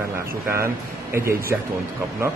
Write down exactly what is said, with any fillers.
után egy-egy zsetont kapnak.